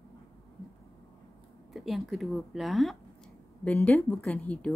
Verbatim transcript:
Untuk yang kedua pula, benda bukan hidup